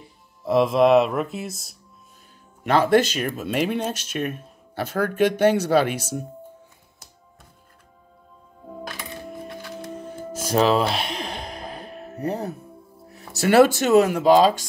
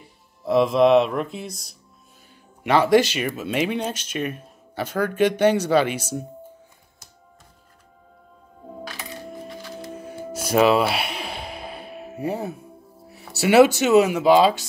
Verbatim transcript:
of uh, rookies. Not this year, but maybe next year. I've heard good things about Eason. So, yeah. So no Tua in the box.